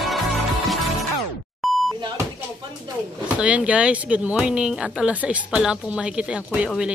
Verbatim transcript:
So yan guys, good morning. At alas sais pa lang pong makikita yung Kuya Owil